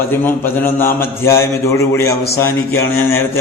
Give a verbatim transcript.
പതിമ പതിനൊന്നാം അധ്യായം ഇതോടുകൂടി അവസാനിക്കുകയാണ്. ഞാൻ നേരത്തെ